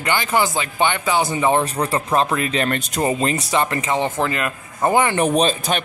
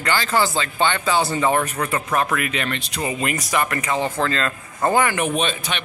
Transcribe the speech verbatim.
Guy caused like five thousand dollars worth of property damage to a Wingstop in California. I want to know what type